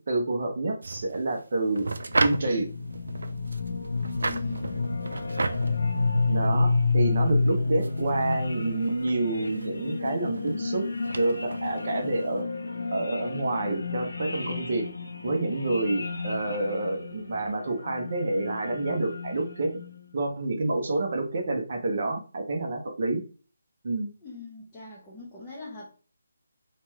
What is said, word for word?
Từ phù hợp nhất sẽ là từ kiên trì. Đó, thì nó được đúc kết qua nhiều những cái lần tiếp xúc cả, cả về ở, ở, ở ngoài cho tới trong công việc với những người uh, mà, mà thuộc hai thế hệ là Hải đánh giá được. Hãy đúc kết gom những cái mẫu số đó và đúc kết ra được hai từ đó, Hãy thấy là nó hợp lý. Ừ. Ừ, Trà cũng cũng thấy là hợp